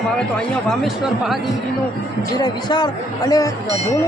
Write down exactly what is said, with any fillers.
આવે તો અહીંયા વામેશ્વર મહાદેવજીનું જે વિશાળ અને